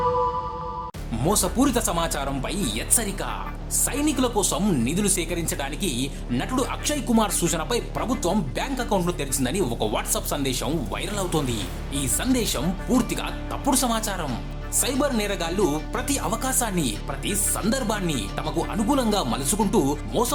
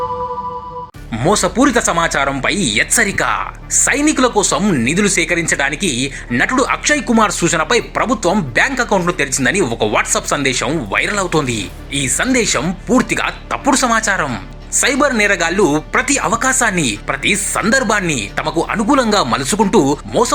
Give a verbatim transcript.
మోసపూరిత సమాచారంపై హెచ్చరిక. సైనికుల కోసం నిధులు సేకరించడానికి నటుడు అక్షయ్ కుమార్ సూచనపై ప్రభుత్వం బ్యాంక్ అకౌంట్లు తెరిచిందని ఒక వాట్సాప్ సందేశం వైరల్ అవుతోంది. ఈ సందేశం పూర్తిగా తప్పుడు సమాచారం. సైబర్ నేరగాళ్లు ప్రతి అవకాశాన్ని, ప్రతి సందర్భాన్ని తమకు అనుకూలంగా మలుచుకుంటూ మోస